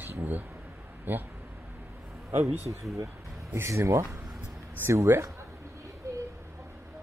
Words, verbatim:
C'est ouvert. Regarde. Ah oui, c'est écrit ouvert. Excusez-moi, c'est ouvert?